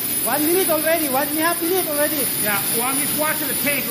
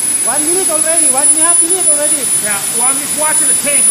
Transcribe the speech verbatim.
One minute already, one and a half minute already. Yeah, well, I'm just watching the tank.